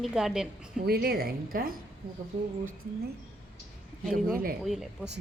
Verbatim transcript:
garden పూయలేదా ఇంకా ఒక పువ్వు పూస్తుంది పూయలే పూయలే